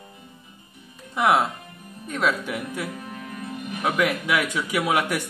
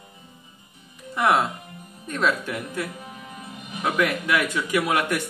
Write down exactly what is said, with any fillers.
Ah, divertente. Vabbè, dai, cerchiamo la testa.